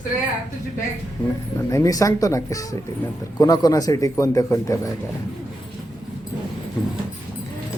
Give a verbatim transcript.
नाही मी सांगतो ना कशासाठी नंतर कोणाकोणासाठी कोणत्या कोणत्या बॅग आहे.